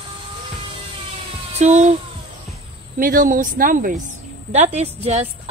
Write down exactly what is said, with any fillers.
two middlemost numbers. That is just